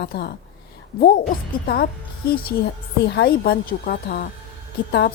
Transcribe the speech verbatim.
था। वो उस किताब की सिहाई बन चुका था। किताब